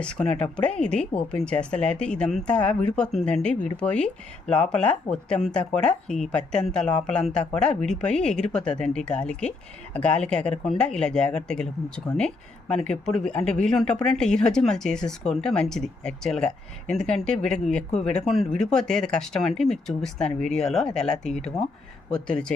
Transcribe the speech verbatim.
వేసుకునేటప్పుడే ఇది ఓపెన్ చేస్తా, లేకపోతే ఇదంతా విడిపోతుందండి. విడిపోయి లోపల ఒత్తి అంతా కూడా ఈ పత్తి అంతా లోపలంతా కూడా విడిపోయి ఎగిరిపోతుందండి గాలికి. గాలికి ఎగరకుండా ఇలా జాగ్రత్తగా ఉంచుకొని మనకి ఎప్పుడు అంటే వీలు ఉంటప్పుడు అంటే ఈరోజే మళ్ళీ చేసేసుకుంటే మంచిది యాక్చువల్గా. ఎందుకంటే విడ ఎక్కువ విడకుండా విడిపోతే అది కష్టం అంటే మీకు చూపిస్తాను వీడియోలో అది ఎలా తీయటమో ఒత్తులు